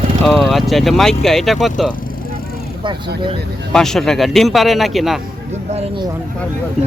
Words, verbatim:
ও আচ্ছা, এটা মাইকা, এটা কত? পাঁচশো টাকা। ডিম পারে নাকি না?